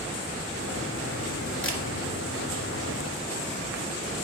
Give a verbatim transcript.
(no speech)